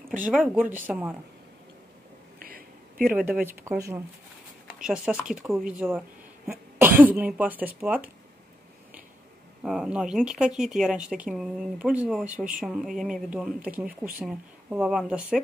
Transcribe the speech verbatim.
Проживаю в городе Самара. Первое давайте покажу. Сейчас со скидкой увидела зубные пасты Сплат. Новинки какие-то. Я раньше такими не пользовалась. В общем, я имею в виду такими вкусами. Лаванда Сэп.